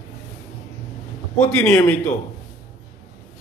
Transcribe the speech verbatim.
প্রতিনিয়মিত